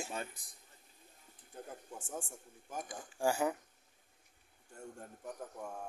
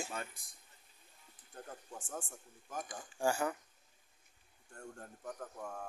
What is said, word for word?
But ukitaka kwa sasa kunipata, aha, unanipata kwa